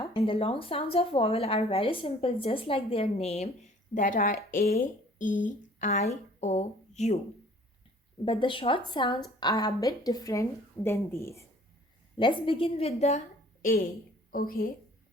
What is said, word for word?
And the long sounds of vowel are very simple, just like their name, that are A, E, I, O, U. But the short sounds are a bit different than these. Let's begin with the A, okay?